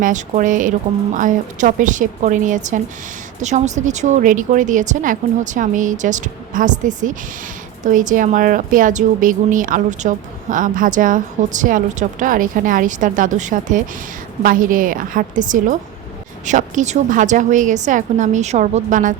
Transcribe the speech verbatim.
Mash করে এরকম চপের শেপ করে নিয়েছেন। তো সমস্ত কিছু রেডি করে দিয়েছেন। এখন হচ্ছে আমি জাস্ট ভাজতেছি। তো এই যে আমার পেঁয়াজু, বেগুনি, আলুর চপ ভাজা হচ্ছে, আলুর চপটা। আর এখানে আরিশ তার দাদুর সাথে বাহিরে হাঁটতেছিল। সব কিছু ভাজা হয়ে গেছে। এখন আমি শরবত বানাচ্ছি।